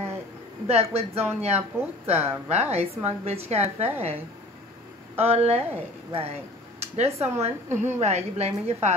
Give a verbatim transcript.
Back with Doña Puta, right? Smug Bitch Cafe. Ole, right? There's someone, right? You blaming your father.